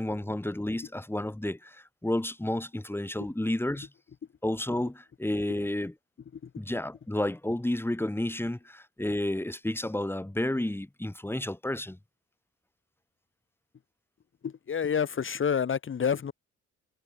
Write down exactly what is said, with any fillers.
one hundred list as one of the world's most influential leaders. Also, uh, yeah, like all this recognition uh, speaks about a very influential person. Yeah, yeah, for sure, and I can definitely